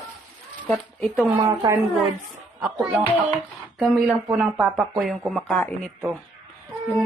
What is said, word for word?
kat itong mga canned goods, ako lang, ako, kami lang po ng papa ko yung kumakain ito. Yung